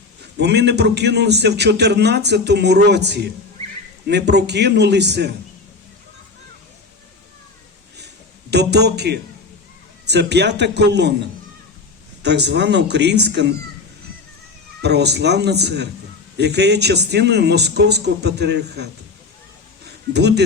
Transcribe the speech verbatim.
Бо ми не прокинулися в чотирнадцятому році. Не прокинулися. Допоки ця п'ята колона, так звана Українська православна церква, яка є частиною Московського патріархату, буде